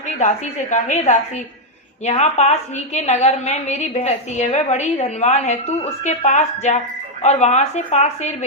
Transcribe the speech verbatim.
अपनी दासी से कहा, हे दासी, यहाँ पास ही के नगर में मेरी बहन रहती है, वह बड़ी धनवान है, तू उसके पास जा और वहाँ से पाँच शेर